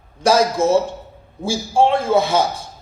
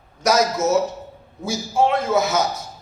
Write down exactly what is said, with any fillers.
thy God with all your heart,